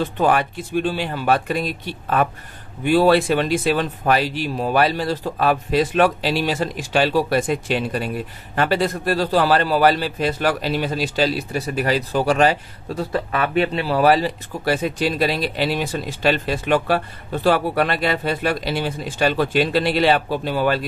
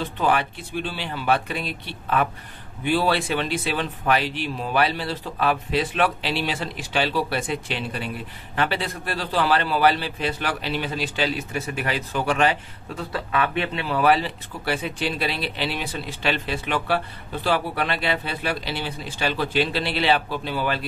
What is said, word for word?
दोस्तों आज की इस वीडियो में हम बात करेंगे कि आप Vivo Y seventy seven five G mobile में दोस्तों आप फेस लॉक एनिमेशन स्टाइल को कैसे चेंज करेंगे। यहाँ पे देख सकते हैं दोस्तों हमारे मोबाइल में फेस लॉक एनिमेशन स्टाइल इस तरह से दिखाई शो कर रहा है। तो दोस्तों आप भी अपने मोबाइल में इसको कैसे चेंज करेंगे एनिमेशन स्टाइल फेस लॉक का। दोस्तों आपको करना क्या है, फेस लॉक एनिमेशन स्टाइल को चेंज करने के लिए आपको अपने मोबाइल की